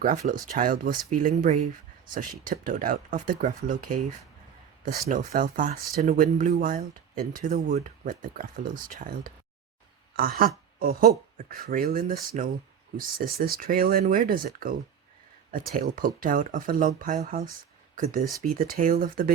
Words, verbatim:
Gruffalo's child was feeling brave, so she tiptoed out of the Gruffalo cave. The snow fell fast and the wind blew wild. Into the wood went the Gruffalo's child. Aha! Oh-ho! A trail in the snow. Whose is this trail and where does it go? A tail poked out of a log pile house. Could this be the tail of the big